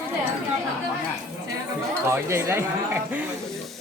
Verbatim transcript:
hỏi gì đấy.